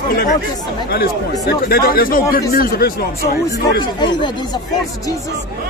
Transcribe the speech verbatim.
from the Old Testament. At this point, they, they don't, there's no good news of Islam. So who's talking either there's a false Jesus